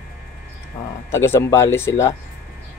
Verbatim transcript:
Uh, taga Zambales sila.